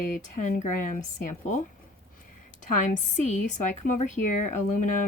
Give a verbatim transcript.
a ten gram sample times C, so I come over here, aluminum